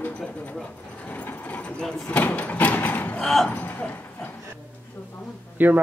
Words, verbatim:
We're back on the rock. That's the